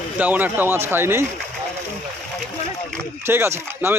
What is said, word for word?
তেমন একটা মাছ খাইনি। ঠিক আছে নামে